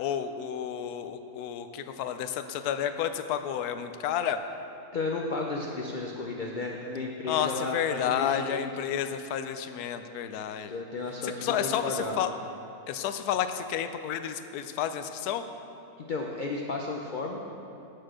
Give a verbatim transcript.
Ou o, o que, que eu falo, dessa do Santander, quanto você pagou? É muito cara? Então eu não pago as inscrições das corridas, né? Minha empresa, Nossa, é verdade, a empresa faz investimento, verdade. Eu tenho uma você, só, é, só você fala, é só você falar que você quer ir pra corrida, eles, eles fazem a inscrição? Então, eles passam forma